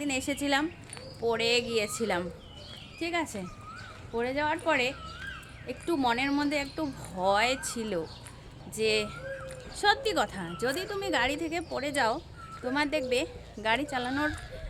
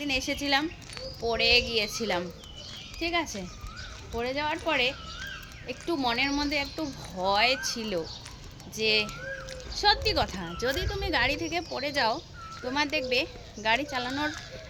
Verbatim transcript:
দিন এসেছিলাম, পড়ে গিয়েছিলাম, ঠিক আছে। পড়ে যাওয়ার পরে একটু মনের মধ্যে একটু ভয় ছিল যে সত্যি কথা, যদি তুমি গাড়ি থেকে পড়ে যাও তোমার দেখবে গাড়ি চালানোর